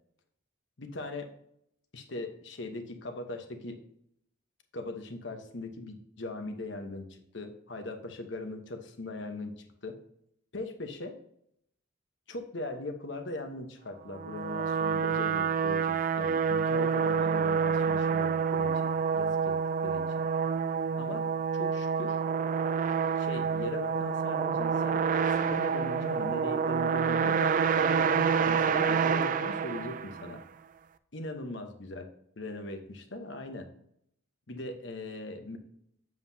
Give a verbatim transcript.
bir tane işte şeydeki Kabataş'taki Kabataş'ın karşısındaki bir camide yangın çıktı. Haydarpaşa Garı'nın çatısında yangın çıktı. Peş peşe çok değerli yapılarda yangın çıkarttılar. Bu renovasyonu ama çok şükür şey yaratan hasarlı söyleyecektim sana. İnanılmaz güzel renove etmişler. Aynen. Bir de e,